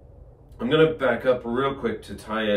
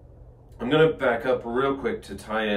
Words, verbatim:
I'm going to back up real quick to tie in